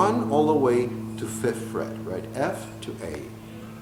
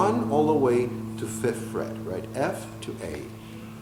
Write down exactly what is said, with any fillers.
one all the way to fifth fret, right? F to A.